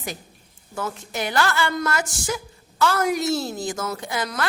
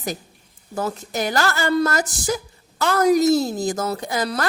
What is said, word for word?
Donc, elle a un match en ligne. Donc, un match